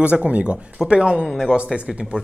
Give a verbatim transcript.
Usa comigo, ó. Vou pegar um negócio que está escrito em português.